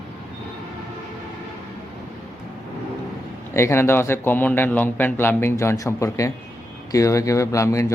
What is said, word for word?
এখানে দেওয়া আছে common and long pant plumbing joint সম্পর্কে, কীভাবে কীভাবে প্লাম্বিং